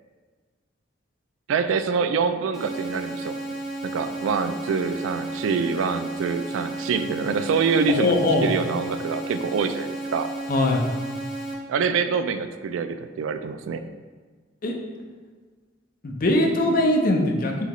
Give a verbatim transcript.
大体そのよんぶん割になるんですよ。なんかワン、ツー、サン、シー、ワン、ツー、サン、シーみたいな、なんかそういうリズムを聴けるような音楽が結構多いじゃないですか。はい。あれベートーベンが作り上げたって言われてますね。え、ベートーベン以前って逆